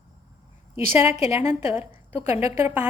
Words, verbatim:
इशारा केल्यानंतर तो कंडक्टर पाहत